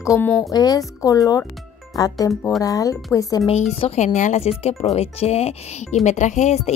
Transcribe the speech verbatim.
como es color atemporal, pues se me hizo genial, así es que aproveché y me traje este